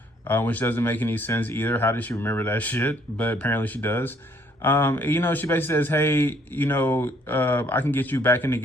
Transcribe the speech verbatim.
uh, which doesn't make any sense either. How does she remember that shit? But apparently she does. Um, you know, she basically says, hey, you know, uh, I can get you back in the